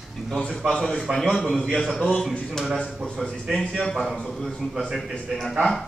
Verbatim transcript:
Entonces paso al español. Buenos días a todos, muchísimas gracias por su asistencia. Para nosotros es un placer que estén acá.